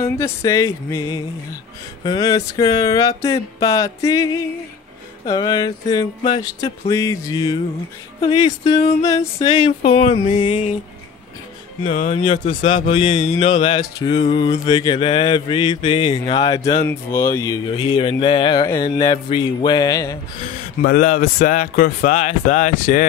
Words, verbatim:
to save me from a corrupted body. I too much to please you. Please do the same for me. No, I'm just a suffer, you know that's true. Think of everything I done for you. You're here and there and everywhere. My love is sacrifice I share.